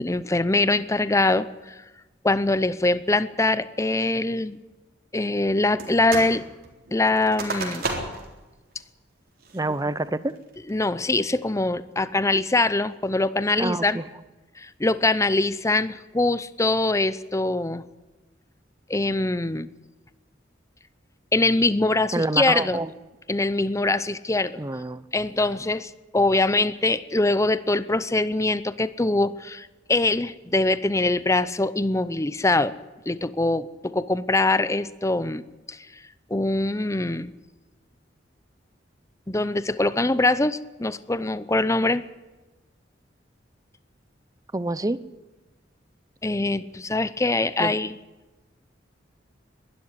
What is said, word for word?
el enfermero encargado, cuando le fue a implantar el, eh, la, la, el, la, ¿La aguja del catéter? No, sí, es como a canalizarlo, cuando lo Ah, ok. canalizan, lo canalizan justo esto em, en el mismo brazo En la izquierdo, mano. en el mismo brazo izquierdo. Ah, Entonces, obviamente, luego de todo el procedimiento que tuvo, él debe tener el brazo inmovilizado. Le tocó, tocó comprar esto, un, donde se colocan los brazos, no sé cuál no- cuál es el nombre. ¿cómo así? Eh, tú sabes que hay, Que hay-